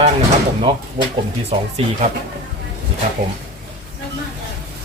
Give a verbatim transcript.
ล่างนะครับผมเนาะวงกลมที่สองสี่ครับนี่ครับผม